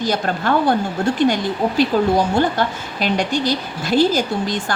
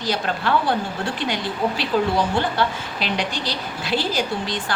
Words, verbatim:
ಪ್ರಭಾವವನ್ನು ಬದುಕಿನಲ್ಲಿ ಒಪ್ಪಿಕೊಳ್ಳುವ ಮೂಲಕ ಹೆಂಡತಿಗೆ ಧೈರ್ಯ ತುಂಬಿ